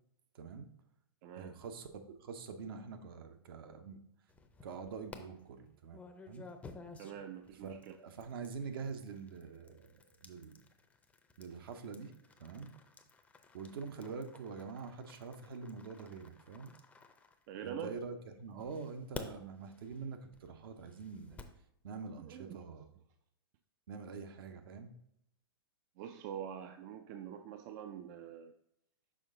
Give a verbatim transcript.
تمام. آه، تمام. خاصة خاصة بينا احنا ك ك كأعضاء الجروب كله. تمام Water drop fast. تمام مفيش ف... مشكلة. فاحنا عايزين نجهز لل... لل... للحفلة دي. تمام. وقلت لهم خلي بالكوا يا جماعة محدش هيعرف يحل الموضوع ده غيرك. فاهم؟ غير انت ايه انا رأيك؟ احنا اه انت محتاجين منك اقتراحات، عايزين نعمل أنشطة، نعمل أي حاجة. فاهم؟ بص، هو احنا ممكن نروح مثلا آه،